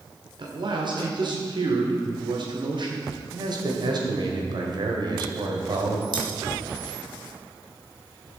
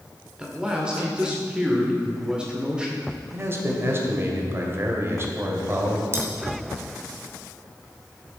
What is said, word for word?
At last, he disappeared into the Western Ocean. It has been estimated by various ornithologists